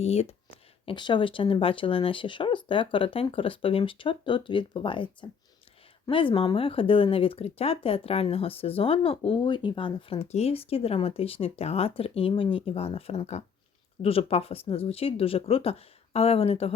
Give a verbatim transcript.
Привіт! Якщо ви ще не бачили наші шорс, то я коротенько розповім, що тут відбувається. Ми з мамою ходили на відкриття театрального сезону у Івано-Франківський драматичний театр імені Івана Франка. Дуже пафосно звучить, дуже круто, але вони того